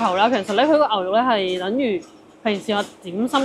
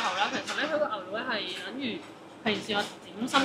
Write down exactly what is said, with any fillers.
頭啦，其實咧佢個牛肉咧係等於平時我點心